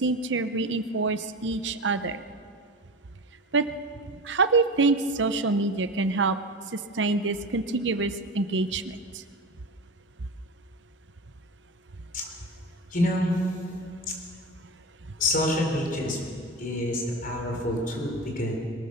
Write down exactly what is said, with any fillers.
seem to reinforce each other. But how do you think social media can help sustain this continuous engagement? You know, social media is, is a powerful tool because